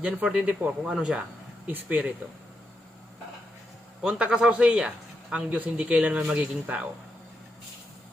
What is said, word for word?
John four twenty-four, kung ano siya, espiritu. Kung taga-Sausiya, ang Diyos hindi kailanman magiging tao.